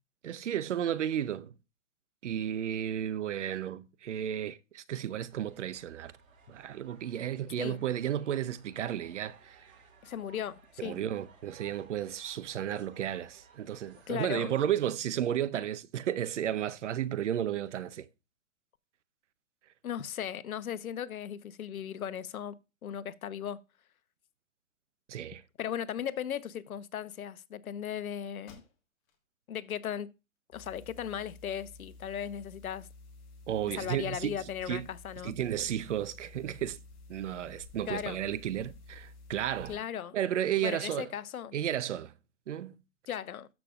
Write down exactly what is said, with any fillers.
Eh, Sí, es solo un apellido. Y bueno, eh, es que es igual es como traicionar. Algo que ya, que ya no Sí, puede, ya no puedes explicarle, ya se murió, se sí, murió, no sé, ya no puedes subsanar lo que hagas. Entonces, bueno, y por claro. lo mismo, si se murió, tal vez sea más fácil, pero yo no lo veo tan así. No sé, no sé, siento que es difícil vivir con eso, uno que está vivo. Sí, Pero bueno, también depende de tus circunstancias, depende de, de qué tan, o sea, de qué tan mal estés y tal vez necesitas, te obvio, si salvaría tienes, la si, vida tener una si, casa, si ¿no? tienes hijos que, que es- no, es- no puedes pagar Claro, el alquiler, claro. claro. Pero, pero ella Bueno, era en ese sola, caso, ella era sola, ¿no? claro.